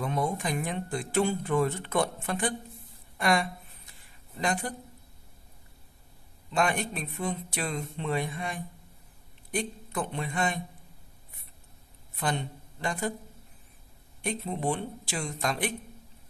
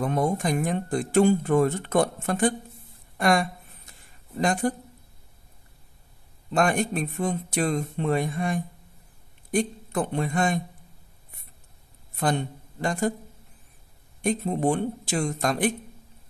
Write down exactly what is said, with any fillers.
và mẫu thành nhân tử chung rồi rút gọn phân thức. A. Đa thức ba x bình phương trừ mười hai x cộng mười hai phần đa thức x mũ bốn trừ tám x